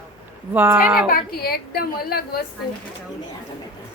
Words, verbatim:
વાહ છે ને બાકી એકદમ અલગ વસ્તુ